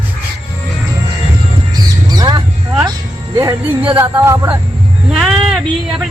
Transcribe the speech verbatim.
હા લે હેડિંગ ને જાતા આપણે ના બી આપણે